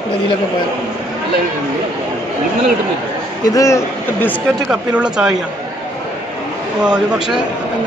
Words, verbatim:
വരിയിലൊക്കെ പോയത്. ഇത് ബിസ്ക്കറ്റ് കപ്പിലുള്ള ചായയാണ്. ഒരു പക്ഷേ